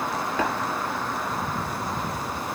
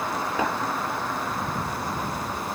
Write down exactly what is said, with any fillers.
(no speech)